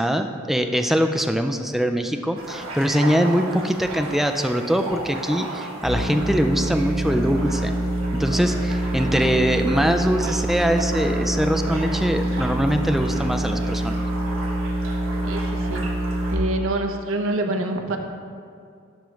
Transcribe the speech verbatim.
Eh, es algo que solemos hacer en México, pero se añade muy poquita cantidad, sobre todo porque aquí a la gente le gusta mucho el dulce. Entonces, entre más dulce sea ese, ese arroz con leche, normalmente le gusta más a las personas. Sí, sí, sí. Eh, no, nosotros no le ponemos pan.